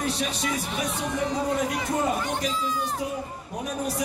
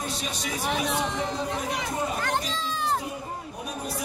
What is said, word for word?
Chercher ce le pour la victoire dans quelques instants en annonçant